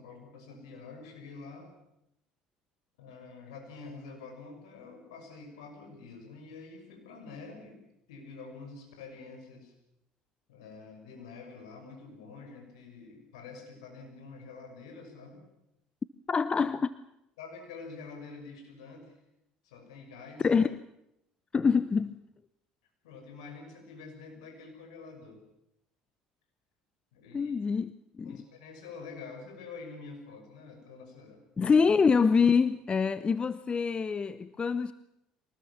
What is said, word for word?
Nova para Santiago, cheguei lá, uh, já tinha reservado um hotel, passei quatro dias, né? E aí fui para neve, tive algumas experiências uh, de neve lá, muito bom. A gente parece que está dentro de uma geladeira, sabe? Sabe aquela geladeira de estudante? Só tem gás. Pronto, imagina se você estivesse dentro daquele congelador. E uma Entendi. experiência legal. Você viu aí na minha foto, né? Eu tô nessa... Sim, eu vi. É, e você, quando